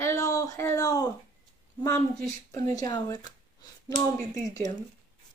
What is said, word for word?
Hello, hello. Mam dziś poniedziałek. No, obiad idzie.